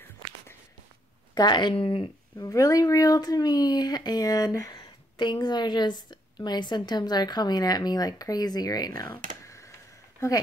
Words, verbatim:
gotten really real to me, and things are just, my symptoms are coming at me like crazy right now. Okay,